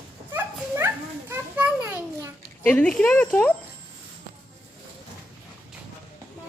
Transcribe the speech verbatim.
Elindekine de top.